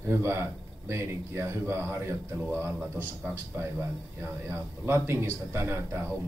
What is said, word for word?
hyvää meininkiä, hyvää harjoittelua alla tuossa kaksi päivää. Ja, ja Latingista tänään tämä homma